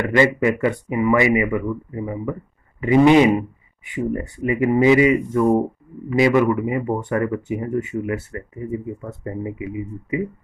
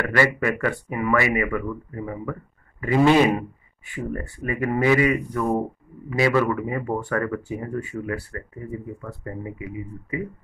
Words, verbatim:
rag packers in my neighborhood, remember, remain shoeless. लेकिन मेरे जो नेबरहुड में बहुत सारे बच्चे हैं जो शूलेस रहते हैं, जिनके पास पहनने के लिए जूते